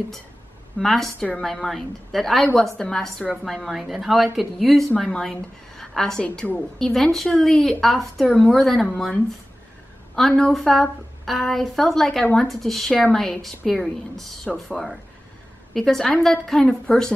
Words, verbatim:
master my mind, that I was the master of my mind, and how I could use my mind as a tool. Eventually, after more than a month on NoFap, I felt like I wanted to share my experience so far, because I'm that kind of person